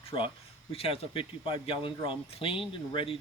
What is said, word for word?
truck, which has a fifty-five gallon drum cleaned and ready